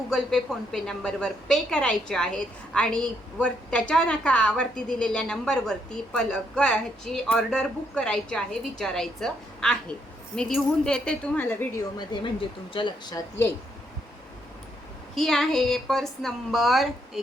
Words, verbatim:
Google पे PhonePe नंबरवर पे करायचे आहेत आणि वर त्याच्या नका वरती दिलेल्या नंबरवरती पल ह्याची ऑर्डर बुक करायची आहे विचारायचं आहे. मी लिहून देते तुम्हाला व्हिडिओमध्ये म्हणजे तुमच्या लक्षात येईल. ही आहे पर्स नंबर